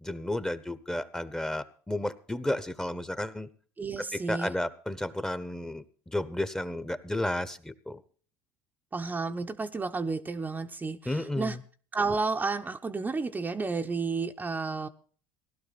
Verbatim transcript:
jenuh dan juga agak mumet juga sih kalau misalkan Iya ketika sih. ada pencampuran job desk yang nggak jelas gitu. Paham, itu pasti bakal bete banget sih. Nah, Mhm. kalau yang aku denger gitu ya dari, eee